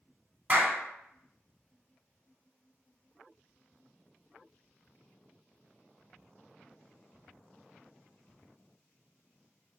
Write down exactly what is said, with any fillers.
(no speech)